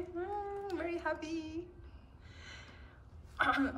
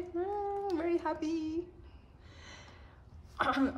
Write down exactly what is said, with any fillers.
Mm, very happy.